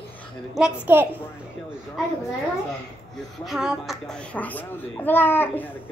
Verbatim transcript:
Next skip. I don't know. Have a crash.